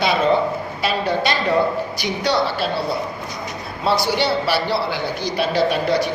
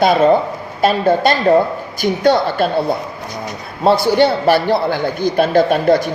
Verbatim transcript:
Tara tanda-tanda cinta akan Allah. Maksud dia banyaklah lagi tanda-tanda cinta